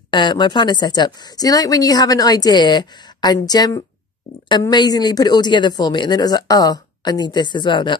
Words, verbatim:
uh, my planner setup. So you know, like when you have an idea and Jem amazingly put it all together for me, and then it was like, oh, I need this as well now.